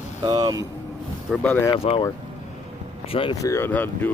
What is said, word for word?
um, for about a half hour, trying to figure out how to do